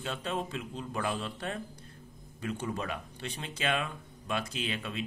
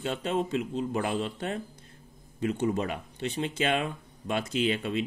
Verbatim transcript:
जाता है वो बिल्कुल बड़ा हो जाता है, बिल्कुल बड़ा। तो इसमें क्या बात की है कवि